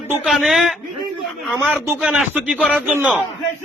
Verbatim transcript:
দোকানে আমার দোকান আসছো কি করার জন্য?